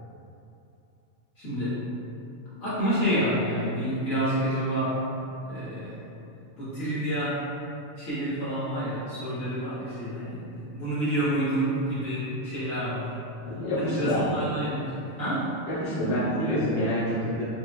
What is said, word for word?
Şimdi aklıma şey geldi, yani, bir birazcık acaba, eee, bu trivia şeyleri falan var ya, soruları var ya, şey, hani, "Bunu biliyor muydun?" gibi şeyler var. Hadi biraz Yapıştır abi. onlardan yapsak. Ha? Yapıştır, ben full yazıyorum, yani çok kötü.